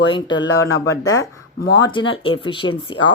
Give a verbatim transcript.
going to learn about the marginal efficiency of